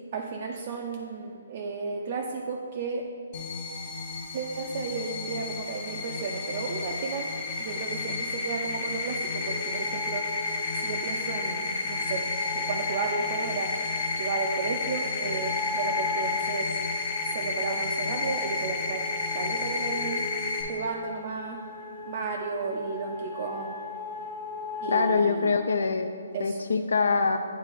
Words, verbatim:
al final son eh, clásicos que les pasa hoy en día como que hay mil versiones, pero una práctica yo creo que siempre se queda como con lo clásico, porque por ejemplo, si yo pienso en, no sé, cuando jugaba como era, llegaba del colegio, eh, de repente entonces se preparaba una carne, y yo podía estar caleta de jugando nomás Mario y Donkey Kong. Y claro, yo creo que de, de chica